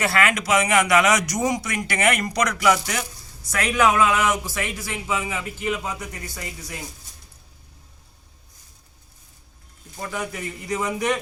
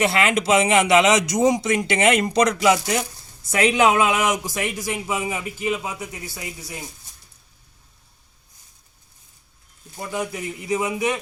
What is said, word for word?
Hand பாருங்க, அந்த அழகாக ஜூம் பிரிண்ட்டுங்க, இம்போர்ட்டட் கிளாத்து. சைடில் அவ்வளோ அழகாக இருக்கும். சைட் டிசைன் பாருங்கள், அப்படி கீழே பார்த்தா தெரியும் சைட் டிசைன் போட்டால் தெரியும். இது வந்து